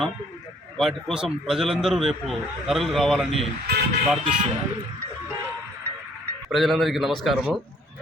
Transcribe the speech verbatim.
వాటి కోసం ప్రజలందరూ రేపు తరలి రావాలని ప్రార్థిస్తున్నాను. ప్రజలందరికీ నమస్కారము.